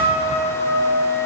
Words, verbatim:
(no speech)